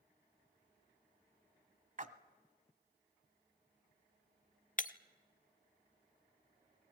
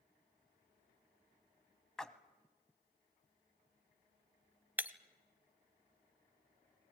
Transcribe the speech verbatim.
(no speech)